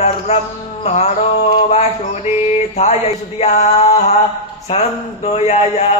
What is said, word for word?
ब्रह्मणो वाशुनि थाय सुदियाः शान्तो याय